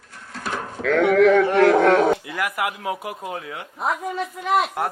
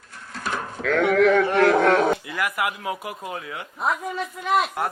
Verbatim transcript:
İlyas abi mokoko oluyor. Hazır mısınız?